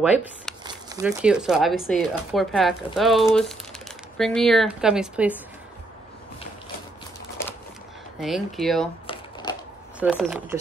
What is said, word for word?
wipes. These are cute. So obviously a four pack of those. Bring me your gummies, please. Thank you. So this is just